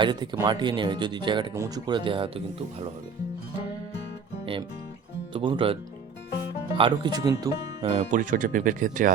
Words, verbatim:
বাইরে থেকে মাটি এনে যদি জায়গাটাকে উঁচু করে দেওয়া হয় তো কিন্তু ভালো হবে। তো বন্ধুরা, আরও কিছু কিন্তু পরিচর্যা পেঁপের ক্ষেত্রে